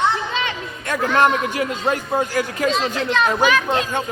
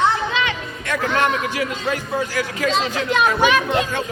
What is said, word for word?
economic agendas, race first, educational agendas, and race first health.